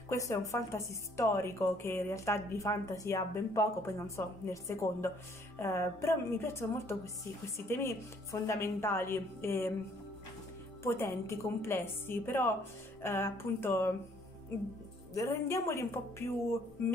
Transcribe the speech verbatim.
Questo è un fantasy storico che in realtà di fantasy ha ben poco, poi non so nel secondo, eh, però mi piacciono molto questi, questi temi fondamentali e potenti, complessi, però eh, appunto rendiamoli un po' più